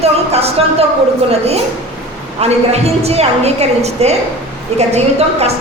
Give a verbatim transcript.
కష్టంతో కూడుకున్నది అని గ్రహించి అంగీకరించితే ఇక జీవితం కష్టం